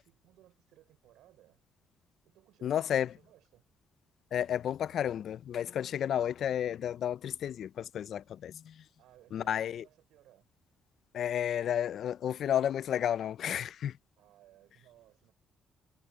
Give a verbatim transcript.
segunda ou na terceira temporada, eu tô continuando Nossa, assistindo, você é, gosta? é, é bom pra caramba. Mas quando chega na oito, é, dá, dá uma tristezinha com as coisas lá que acontecem. Ah, eu já acho que Mas começa a piorar. é, né, o final não é muito legal, não. Ah, é, nossa, não.